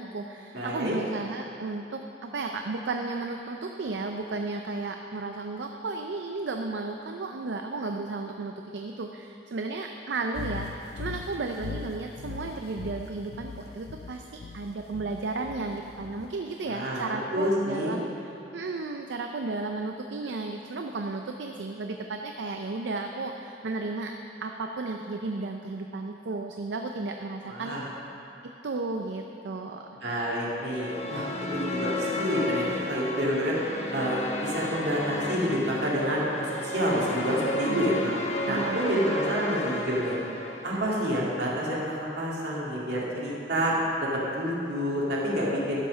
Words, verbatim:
aku. Aku Nah, ini berusaha untuk, apa ya, Kak, bukannya menutupi ya, bukannya kayak ngerasa, "Enggak kok, ini ini nggak memalukan kok," enggak, aku nggak berusaha untuk menutupi kayak gitu. Sebenarnya malu ya, cuman aku balik lagi ngelihat semua yang terjadi dalam kehidupanku itu tuh pasti ada pembelajarannya gitu kan. Nah, mungkin gitu ya nah caraku betul dalam sih. mhm, caraku dalam menutupinya gitu. Sebenarnya bukan menutupin sih, lebih tepatnya kayak ya udah aku menerima apapun yang terjadi di dalam kehidupanku, sehingga aku tidak merasakan Wah, itu, gitu. baik nih. Wah, ini juga seru nih dari Kakak bener-bener, eee, bisa membatasi hidup Kakak dengan sosial bisa dibilang seperti itu ya, Kak. Nah, aku jadi penasaran nih jujur nih, apa sih ya batas yang Kakak pasang nih biar cerita tetap jujur tapi nggak bikin